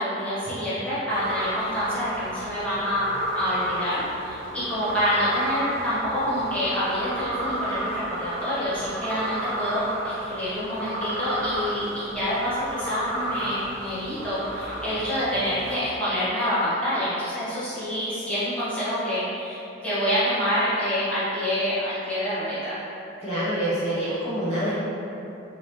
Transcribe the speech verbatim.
Al día siguiente a tener constancia de que no se me van a a olvidar, y como para no tener tampoco como que abrir el teléfono y poner un recordatorio, simplemente puedo escribir un momentito y y ya de paso quizás me me evito el hecho de tener que exponerme a la pantalla. Entonces eso sí sí es un consejo que que voy a tomar, eh, al pie al pie de la letra. Claro, y así harías como una